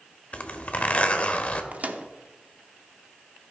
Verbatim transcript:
(no speech)